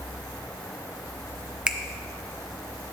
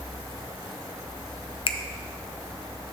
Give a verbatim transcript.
(no speech)